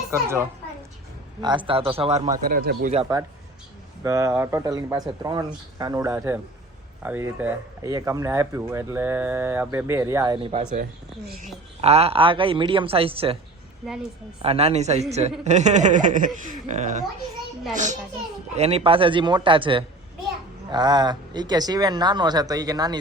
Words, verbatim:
કરજો. આસ્થા તો સવારમાં કરે છે પૂજા પાઠ. ટોટલ પાસે ત્રણ કાનુડા છે આવી રીતે. એક અમને આપ્યું એટલે હવે બે રહ્યા એની પાસે. આ આ કઈ મીડિયમ સાઈઝ છે? આ નાની સાઈઝ છે. એની પાસે હજી મોટા છે. હા, એ કે શિવેન નાનો છે તો એ કે નાની